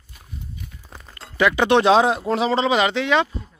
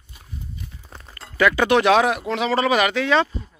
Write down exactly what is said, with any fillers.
Tractor दो हजार कौन सा मॉडल बता रहे थे आप?